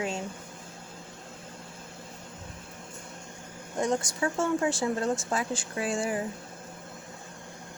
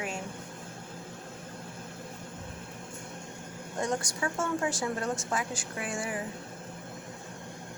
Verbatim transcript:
green. It looks purple in person, but it looks blackish gray there.